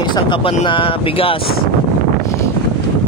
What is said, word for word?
Isang kaban na bigas.